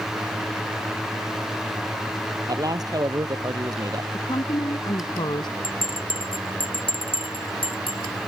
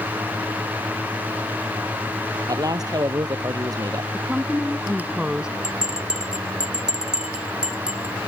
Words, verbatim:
At last, however, the party was made up. The company enclosed